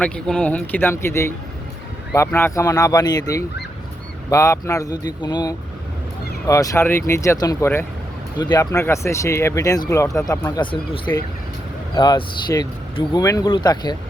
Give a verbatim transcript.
আপনাকে কোনো হুমকি দামকি দেই বা আপনার আকামা না বানিয়ে দেই বা আপনার যদি কোনো শারীরিক নির্যাতন করে, যদি আপনার কাছে সেই এভিডেন্সগুলো অর্থাৎ আপনার কাছে যদি সে ডকুমেন্টগুলো থাকে